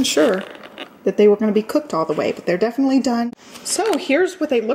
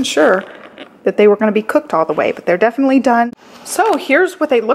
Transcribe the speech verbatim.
sure that they were going to be cooked all the way, but they're definitely done. So here's what they look